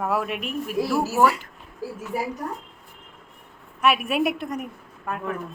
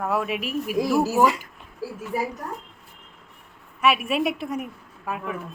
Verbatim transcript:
বাবাও ready with blue coat. এই ডিজাইনটা, হ্যাঁ ডিজাইনটা একটুখানি বার করে দাও।